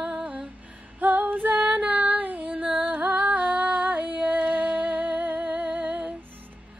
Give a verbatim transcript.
Hosanna in the highest.